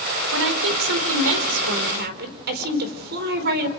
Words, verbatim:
When I think something nice is going to happen, I seem to fly right up